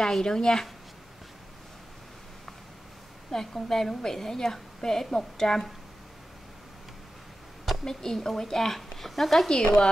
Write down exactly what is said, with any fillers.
dày đâu nha. Đây, con tem đúng vị thấy chưa? pê ét một trăm Made in u ét a. Nó có chiều